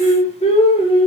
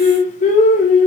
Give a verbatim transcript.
(no speech)